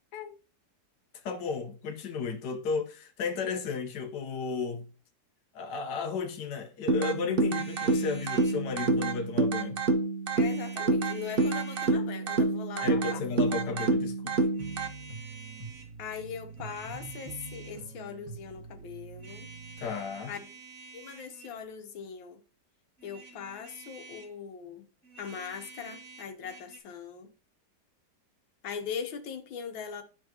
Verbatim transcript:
Tá bom, continue. Tô, tô, tá interessante. O, a, a a rotina. Eu agora entendi do que você avisa pro seu marido quando vai tomar banho. É exatamente. Não é quando eu vou tomar banho, é quando eu vou É lavar o quando você vai cabelo. lavar o cabelo, desculpe. Aí eu passo esse, esse óleozinho no cabelo. Tá. Aí, em cima desse óleozinho, eu passo o, a máscara, a hidratação. Aí deixo o tempinho dela